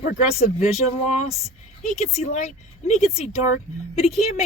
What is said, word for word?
progressive vision loss. He can see light and he can see dark, but he can't make